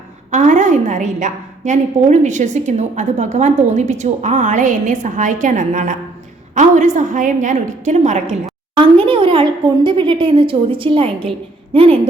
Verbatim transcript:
ആരാ എന്നറിയില്ല. ഞാൻ ഇപ്പോഴും വിശ്വസിക്കുന്നു അത് ഭഗവാൻ തോന്നിപ്പിച്ചു ആ ആളെ എന്നെ സഹായിക്കാനെന്നാണ്. ആ ഒരു സഹായം ഞാൻ ഒരിക്കലും മറക്കില്ല. അങ്ങനെ ഒരാൾ കൊണ്ടുവിടട്ടെ എന്ന് ചോദിച്ചില്ല എങ്കിൽ ഞാൻ എന്തോ